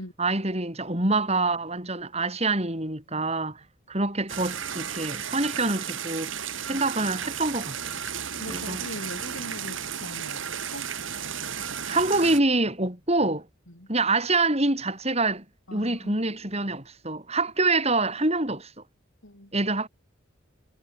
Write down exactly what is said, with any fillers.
아이들이 이제 엄마가 완전 아시아인이니까 그렇게 더 이렇게 선입견을 두고 생각을 했던 것 같아요. 그래서 한국에 외국인들이 그렇게 많아요. 한국인이 없고 음. 그냥 아시안인 자체가 우리 아, 동네 주변에 없어. 학교에도 한 명도 없어. 음. 애들 학